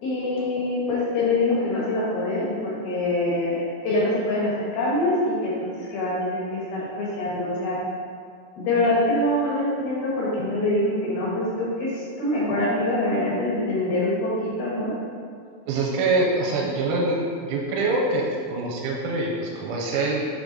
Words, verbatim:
Y pues él le dijo que no se iba a poder porque que ya no se pueden hacer cambios y que entonces que va a tener que estar jueceando. O sea, de verdad que no, no entiendo por qué no le dijo que no. Pues tú, que es tu mejor amigo, deberías de entender un poquito, ¿no? Pues es que, o sea, yo la ne yo creo que, como siempre, y pues como es él,